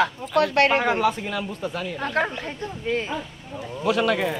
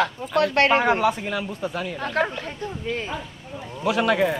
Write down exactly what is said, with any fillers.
কত বাইরে পাকার লাসে কিনা আমি বুঝতে জানি না কারণ খাইতে হবে বসেন না কে